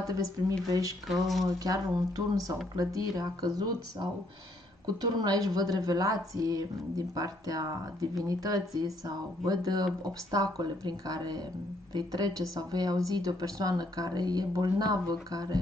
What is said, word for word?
Te veți primi vești că chiar un turn sau o clădire a căzut sau cu turnul aici văd revelații din partea divinității sau văd obstacole prin care vei trece sau vei auzi de o persoană care e bolnavă, care